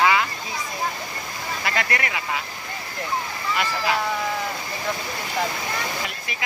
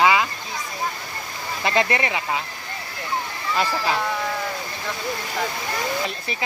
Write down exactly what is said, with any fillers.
Ha? Gising. Taga diri ra ka? Hindi. Asa ka? Negros Oriental.